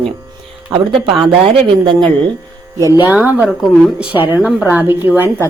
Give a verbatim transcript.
അവിടുത്തെ പാതാരവിന്ദങ്ങൾ എല്ലാവർക്കും ശരണം പ്രാപിക്കുവാൻ